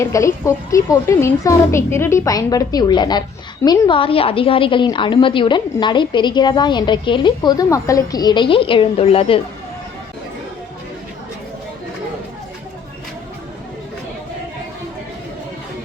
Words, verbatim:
கொக்கி போட்டு மின்சாரத்தை திருடி பயன்படுத்தியுள்ளனர். மின் வாரிய அதிகாரிகளின் அனுமதியுடன் நடைபெறுகிறதா என்ற கேள்வி பொதுமக்களுக்கு இடையே எழுந்துள்ளது.